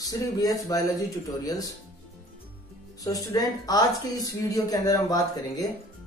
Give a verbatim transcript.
Shri BH biology tutorials. So student, आज के इस वीडियो के अंदर हम बात करेंगे